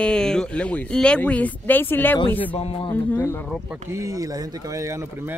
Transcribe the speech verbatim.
Eh, Lewis. Lewis, Daisy, Daisy Lewis. Entonces vamos a meter uh-huh. la ropa aquí y la gente que vaya llegando primero.